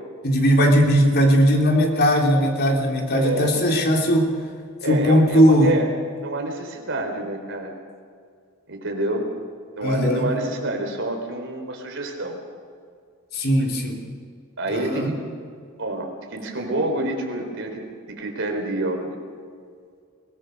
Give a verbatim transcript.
E dividir, vai dividir, vai dividindo na metade, na metade, na metade, até você achar se o, se o É, é, um- é, uma- ponto. é, não há necessidade, né, cara? Entendeu? Não há, não há Aham. necessidade, é só aqui um- uma sugestão. Sim, sim. Aí ele tem que, Aham. ó, que diz que um bom algoritmo de, de critério de,